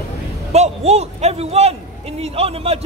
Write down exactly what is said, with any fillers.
But walk everyone in his own imagination.